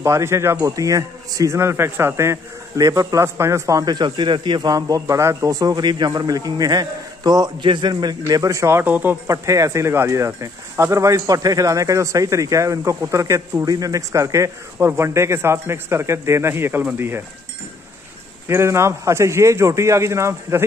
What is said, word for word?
बारिशें जब होती हैं सीजनल इफेक्ट्स आते हैं, लेबर प्लस माइनस फार्म पे चलती रहती है। फार्म बहुत बड़ा है, दो सौ करीब जानवर मिल्किंग में है। तो जिस दिन लेबर शॉर्ट हो तो पट्ठे ऐसे ही लगा दिए जाते हैं। अदरवाइज पट्ठे खिलाने का जो सही तरीका है इनको कुतर के तूड़ी में मिक्स करके और वनडे के साथ मिक्स करके देना ही अक्लमंदी है। ये जनाब, अच्छा ये झोटी आ गई जनाब, जैसे